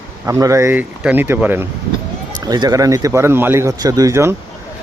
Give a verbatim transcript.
আপনারা এইটা নিতে পারেন, এই জায়গাটা নিতে পারেন। মালিক হচ্ছে দুইজন,